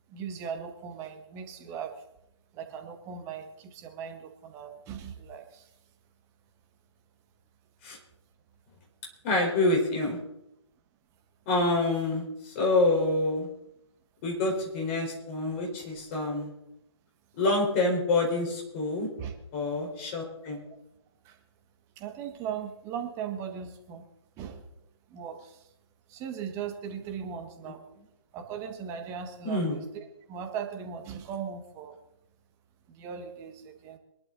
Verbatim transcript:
gives you an open mind, makes you have like an open mind, keeps your mind open and to life. I agree with you. Um, so we go to the next one, which is um long-term boarding school or short-term. I think long long term boarding school works since it's just three three months now. According to Nigerian syllabus, Hmm. three, after three months you come home for the holidays again.